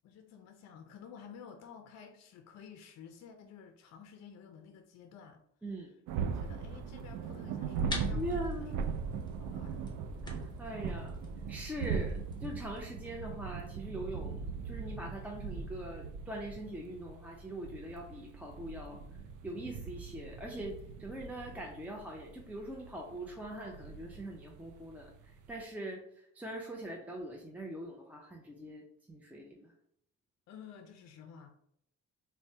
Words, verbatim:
我觉得怎么讲，可能我还没有到开始可以实现就是长时间游泳的那个阶段。嗯，觉得哎这边扑腾一下水，那边扑腾一下水，好玩儿。哎呀，是，就长时间的话，其实游泳就是你把它当成一个锻炼身体的运动的话，其实我觉得要比跑步要有意思一些，而且整个人的感觉要好一点。就比如说你跑步出完汗，可能觉得身上黏糊糊的，但是虽然说起来比较恶心，但是游泳的话，汗直接进水里了。嗯，这是实话。